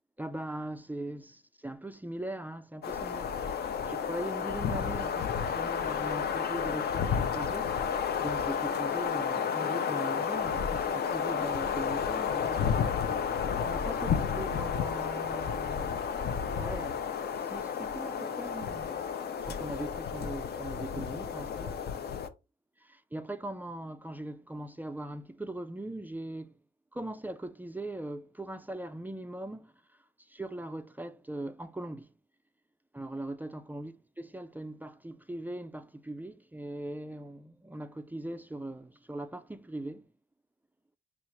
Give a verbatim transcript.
Ah ben, c'est c'est un peu similaire, hein, c'est un peu similaire. J'ai travaillé une dizaine d'années en tant que fonctionnaire dans un projet de recherche en physique, donc j'étais toujours euh, en rythme en argent, en fait, je suis toujours dans la connaissance, voilà. On n'a pas postulé dans... Ouais, tu m'expliquais un peu quoi, ce qu'on avait fait sur nos, sur nos économies, en fait. Et après, quand, quand j'ai commencé à avoir un petit peu de revenus, j'ai commencé à cotiser euh, pour un salaire minimum sur la retraite euh, en Colombie. Alors la retraite en Colombie, c'est spécial, tu as une partie privée, une partie publique, et on, on a cotisé sur, euh, sur la partie privée.